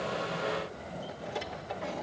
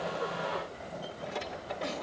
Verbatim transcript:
(no speech)